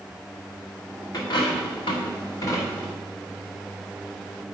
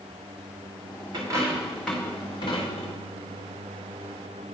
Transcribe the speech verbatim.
(no speech)